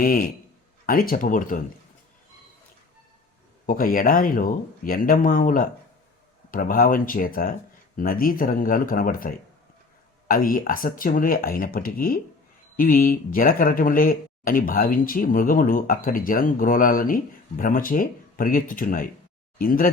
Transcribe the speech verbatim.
అని చెప్పబడుతోంది. ఒక ఎడారిలో ఎండమావుల ప్రభావం చేత నదీ తరంగాలు కనబడతాయి. అవి అసత్యములే అయినప్పటికీ ఇవి జలకరటములే అని భావించి మృగములు అక్కడి జలం గ్రోలాలని భ్రమచే పరిగెత్తుచున్నాయి. ఇంద్ర